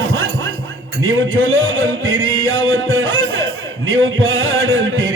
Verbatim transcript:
ನೀವು ಚಲೋ ಅಂತೀರಿ ಯಾವತ್ತ ನೀವು ಪಾಡಂತೀರಿ